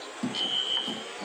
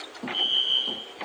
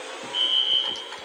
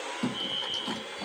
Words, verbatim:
(no speech)